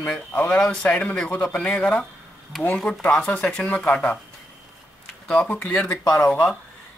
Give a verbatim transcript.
में अगर आप इस साइड में देखो तो अपन ने क्या करा, बोन को ट्रांसफर सेक्शन में काटा, तो आपको क्लियर दिख पा रहा होगा